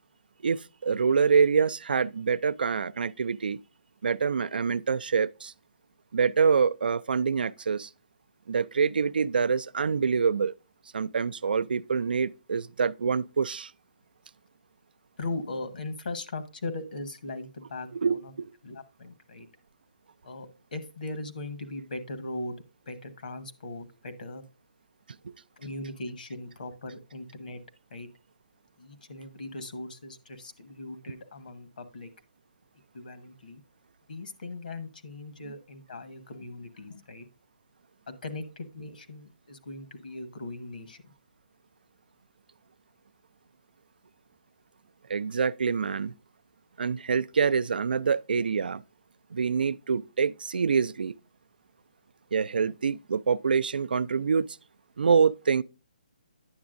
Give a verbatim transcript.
If rural areas had better co- connectivity, better ma- uh, mentorships, better uh, funding access, the creativity there is unbelievable. Sometimes all people need is that one push. True, uh, infrastructure is like the backbone of development, right? Uh, if there is going to be better road, better transport, better communication, proper internet, right? Each and every resource is distributed among public equivalently. These things can change uh, entire communities, right? A connected nation is going to be a growing nation. Exactly, man. And healthcare is another area we need to take seriously. A healthy population contributes more things